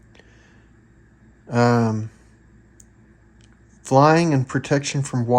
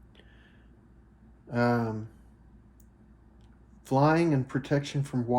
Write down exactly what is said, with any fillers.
Um, flying and protection from water.